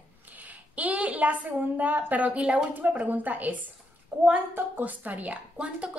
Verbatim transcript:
Y la segunda, perdón, y la última pregunta es, ¿cuánto costaría? ¿Cuánto